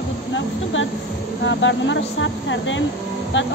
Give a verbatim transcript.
نگفت بعد برنامه رو ثبت کردیم. بعد